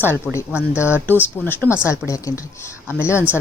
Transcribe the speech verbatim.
ಮಸಾಲೆ ಪುಡಿ ಒಂದು ಟೂ ಸ್ಪೂನಷ್ಟು ಮಸಾಲೆ ಪುಡಿ ಹಾಕೀನಿ ರೀ. ಆಮೇಲೆ ಒಂದು ಸ್ವಲ್ಪ